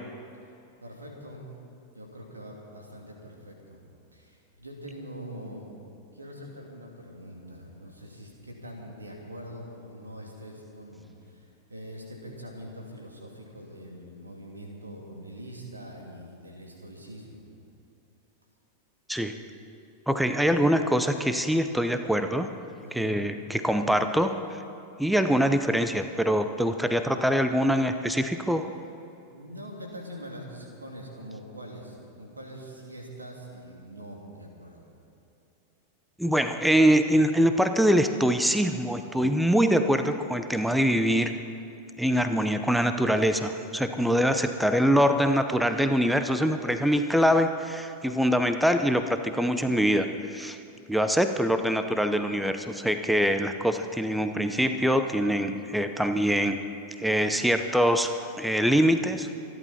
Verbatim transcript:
Sí. Ok, hay algunas cosas que sí estoy de acuerdo, que, que comparto y algunas diferencias, pero ¿te gustaría tratar de alguna en específico? Bueno, eh, en, en la parte del estoicismo estoy muy de acuerdo con el tema de vivir en armonía con la naturaleza. O sea, que uno debe aceptar el orden natural del universo. Eso me parece a mí clave y fundamental y lo practico mucho en mi vida. Yo acepto el orden natural del universo. Sé que las cosas tienen un principio, tienen eh, también eh, ciertos eh, límites